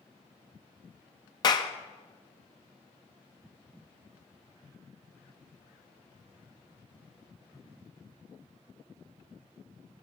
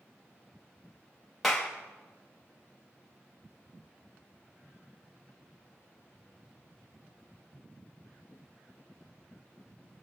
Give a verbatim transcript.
(no speech)